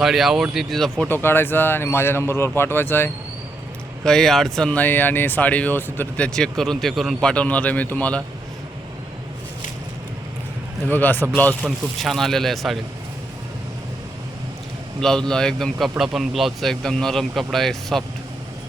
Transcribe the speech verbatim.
साडी आवडती तिचा फोटो काढायचा आणि माझ्या नंबरवर पाठवायचा आहे. काही अडचण नाही आणि साडी व्यवस्थितरित्या चेक करून ते करून पाठवणार आहे मी तुम्हाला. हे बघा असं ब्लाऊज पण खूप छान आलेलं आहे साडी. ब्लाऊजला एकदम कपडा पण ब्लाऊजचा एकदम नरम कपडा आहे, सॉफ्ट.